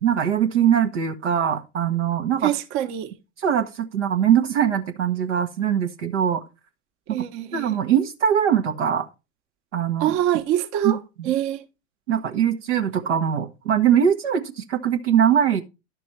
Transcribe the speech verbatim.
なんかやる気になるというか、あの、なんか、確かに。そうだとちょっとなんかめんどくさいなって感じがするんですけど、なんか、うんうん。例えばもうインスタグラムとか、あの、ああ、インスタ。うんええなんか YouTube とかも、まあでも YouTube ちょっと比較的長い